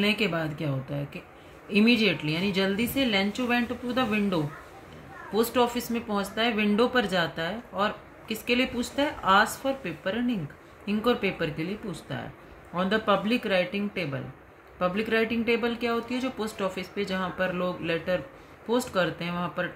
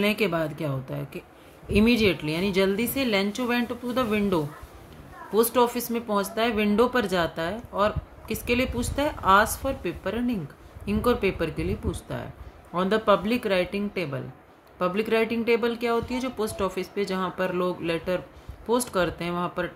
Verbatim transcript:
लेने के बाद क्या होता है कि इमीडिएटली यानी जल्दी से Lencho went to the window, post office में पहुंचता है, विंडो पर जाता है और किसके लिए पूछता है, ask for paper and ink, ink और पेपर के लिए पूछता है। On the public writing table, public writing table क्या होती है, जो पोस्ट ऑफिस पे जहाँ पर लोग लेटर पोस्ट करते हैं वहाँ पर